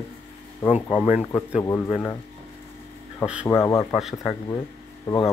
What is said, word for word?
এবং কমেন্ট করতে বলবে না। সবসময় আমার পাশে থাকবে এবং